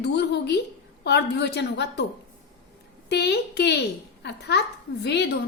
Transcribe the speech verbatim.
दूर होगी और द्विवचन होगा तो। ते के अर्थात वे दोनों